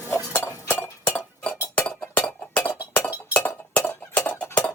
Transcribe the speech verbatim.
(no speech)